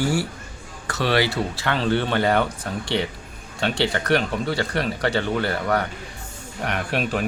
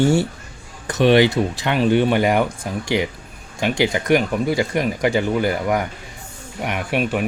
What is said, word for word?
นี้เคยถูกช่างรื้อมาแล้วสังเกตสังเกตจากเครื่องผมดูจากเครื่องเนี่ยก็จะรู้เลยว่าเครื่องตัว